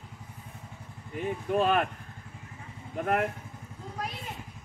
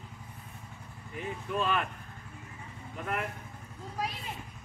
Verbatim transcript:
एक दो हाथ बता। मुंबई में